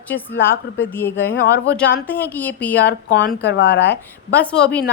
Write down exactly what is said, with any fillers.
पच्चीस लाख रुपए दिए गए हैं और वो जानते हैं कि ये पीआर कौन करवा रहा है, बस वो अभी